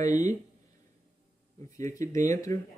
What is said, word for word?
Aí, enfia aqui dentro.